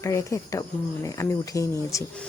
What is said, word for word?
রেখে একটা মানে আমি উঠিয়ে নিয়েছি।